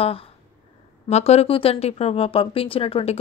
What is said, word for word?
మా కొరకు తండ్రి ప్రభా పంపించినటువంటి